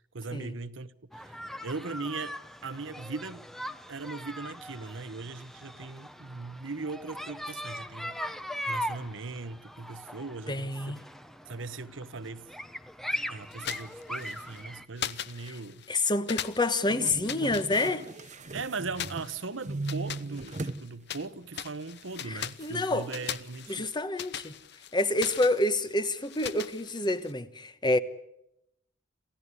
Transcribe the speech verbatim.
com os amigos. Sim. Então, tipo, eu, pra mim, é- a minha vida era movida naquilo, né? E hoje a gente já tem mil e outras preocupações. Já tem relacionamento com pessoas, já tem, Tem. saber se o que eu falei a pessoa gostou, enfim, umas coisas assim meio. São preocupaçõezinhas, né? É, mas é a, a soma do pouco, do, tipo, do pouco que forma um todo, né? E o Não, todo é realmente. justamente. Esse, esse foi, esse, esse foi o que eu quis dizer também. É,